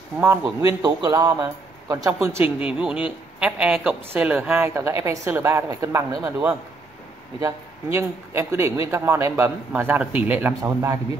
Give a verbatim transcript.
mol của nguyên tố clo mà. Còn trong phương trình thì ví dụ như Fe cộng Cl hai tạo ra FeCl ba phải cân bằng nữa mà, đúng không? Được chưa? Nhưng em cứ để nguyên các mol này em bấm mà ra được tỷ lệ năm sáu phần ba thì biết